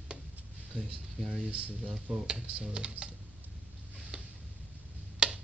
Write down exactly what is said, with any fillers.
Okay, here is the full accessories.